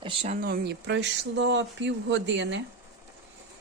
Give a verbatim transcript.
Шановні, пройшло півгодини,